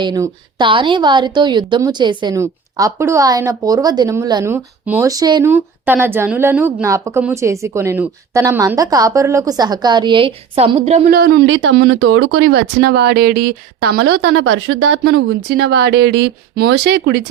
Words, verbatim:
తానే వారితో యుద్ధము చేసెను. అప్పుడు ఆయన పూర్వ దినములను మోషేను తన జనులను జ్ఞాపకము చేసుకొనెను. తన మంద కాపరులకు సహకారి అయి సముద్రములో నుండి తమను తోడుకొని వచ్చిన వాడేడి, తమలో తన పరిశుద్ధాత్మను ఉంచిన వాడేడి, మోషే కుడి